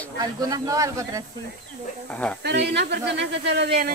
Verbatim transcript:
Algunas no, algo otras sí. Ajá. Pero hay unas personas que solo vienen